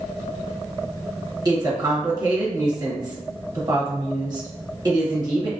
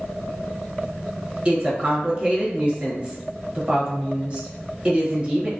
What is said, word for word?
It's a complicated nuisance, the father mused. It is indeed,